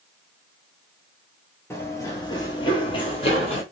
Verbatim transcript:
(no speech)